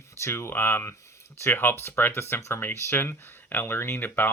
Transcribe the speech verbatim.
to um, to help spread this information and learning about